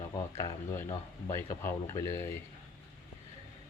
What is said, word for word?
แล้วก็ตามด้วยเนาะใบกะเพราลงไปเลย